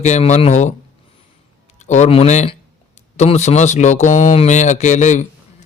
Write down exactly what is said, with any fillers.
के मन हो और मुने तुम समस्त लोकों में अकेले